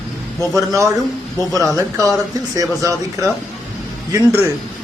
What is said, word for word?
ஒவ்வொரு நாளும் ஒவ்வொரு அலங்காரத்தில் சேவை சாதிக்கிறார். இன்று